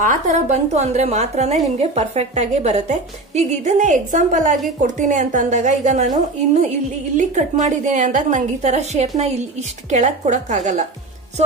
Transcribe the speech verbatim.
ಆ ತರ ಬಂತು ಅಂದ್ರೆ ಮಾತ್ರನೇ ನಿಮ್ಗೆ ಪರ್ಫೆಕ್ಟ್ ಆಗಿ ಬರುತ್ತೆ. ಈಗ ಇದನ್ನೇ ಎಕ್ಸಾಂಪಲ್ ಆಗಿ ಕೊಡ್ತೀನಿ ಅಂತ ಅಂದಾಗ, ಈಗ ನಾನು ಇನ್ನು ಇಲ್ಲಿ ಇಲ್ಲಿ ಕಟ್ ಮಾಡಿದೀನಿ ಅಂದಾಗ ನಂಗೆ ಈ ತರ ಶೇಪ್ ನ ಇಲ್ಲಿ ಇಷ್ಟು ಕೆಳಗ್ ಕೊಡಕ್ ಆಗಲ್ಲ. ಸೊ